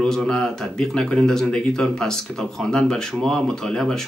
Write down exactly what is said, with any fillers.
روزانه تطبیق نکنید در زندگیتان. پس کتاب خواندن بر شما، مطالعه بر شما